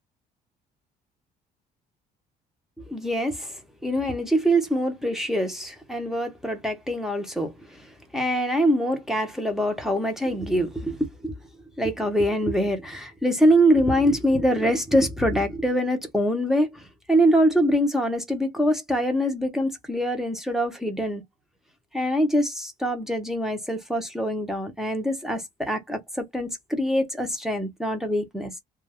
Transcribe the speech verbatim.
Yes, you know, energy feels more precious and worth protecting also. And I'm more careful about how much I give, like away and where. Listening reminds me the rest is productive in its own way, and it also brings honesty because tiredness becomes clear instead of hidden. And I just stop judging myself for slowing down, and this as- ac- acceptance creates a strength, not a weakness.